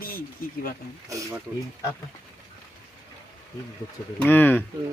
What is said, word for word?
Iki iki makan. Apa? Ini bocor. Hmm.